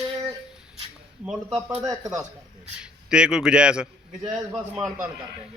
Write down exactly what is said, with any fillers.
ਮੁੱਲ ਤਾਂ ਆਪਾਂ ਇਹਦਾ ਇੱਕ ਦਸ ਕਰਦੇ ਤੇ ਕੋਈ ਗੁਜਾਇਸ਼ ਗੁਜਾਇਸ਼ ਬਸ ਮਾਨ ਤਾਨ ਕਰਦੇ